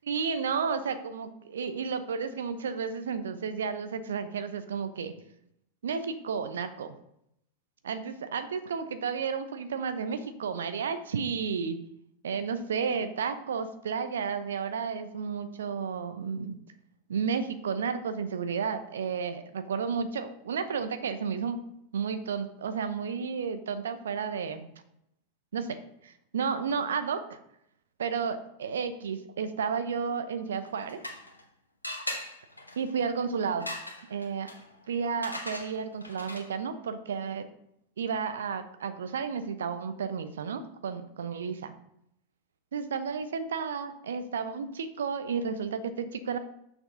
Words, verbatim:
Sí, no, o sea, como, que- y, y lo peor es que muchas veces entonces ya los extranjeros es como que México, narco. Antes, antes como que todavía era un poquito más de México, mariachi, eh, no sé, tacos, playas, y ahora es mucho mm, México, narcos, inseguridad. Eh, recuerdo mucho, una pregunta que se me hizo muy tonta, o sea, muy tonta fuera de, no sé, no, no ad hoc, pero X, estaba yo en Ciudad Juárez y fui al consulado. Eh, fui a, fui ahí al consulado americano porque iba a, a cruzar y necesitaba un permiso, ¿no? Con, con mi visa. Entonces, estando ahí sentada, estaba un chico y resulta que este chico era